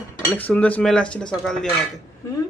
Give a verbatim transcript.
অনেক সুন্দর স্মেল আসছিল সকাল দিয়ে আমাকে।